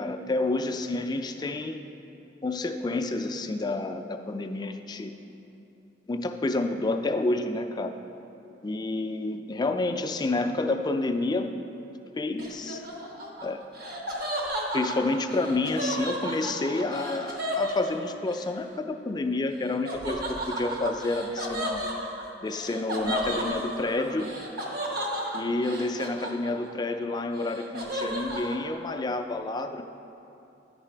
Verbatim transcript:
até hoje, assim, a gente tem consequências, assim, da, da pandemia. A gente... Muita coisa mudou até hoje, né, cara? E realmente, assim, na época da pandemia, fez... É, principalmente pra mim, assim, eu comecei a, a fazer musculação na época da pandemia, que era a única coisa que eu podia fazer, era descer, no, descer no, na academia do prédio. E eu descia na academia do prédio lá em um horário que não tinha ninguém, e eu malhava lá